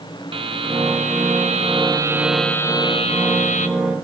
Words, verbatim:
(no speech)